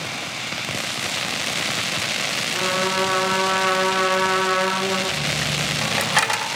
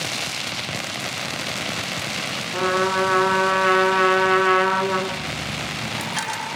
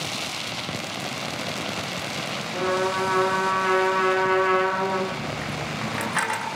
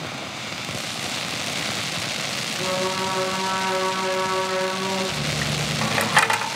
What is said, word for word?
(no speech)